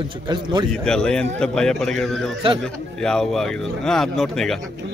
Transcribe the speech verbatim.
ಇದೆಲ್ಲ ಎಂತ ಭಯ ಪಡಗಿರೋದು ಯಾವ ಆಗಿರೋದು ಹಾ ಅದ್ ನೋಡ್ತೀನಿ ಈಗ